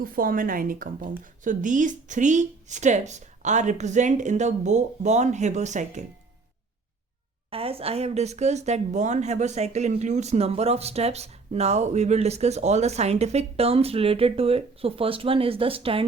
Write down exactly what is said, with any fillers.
to form an ionic compound. So these three steps are represented in the Born-Haber cycle. As I have discussed that Born-Haber cycle includes number of steps, now we will discuss all the scientific terms related to it. So first one is the Standard